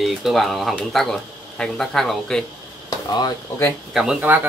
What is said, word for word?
thì cơ bản là hỏng công tắc rồi, thay công tắc khác là ok. Đó, ok, cảm ơn các bác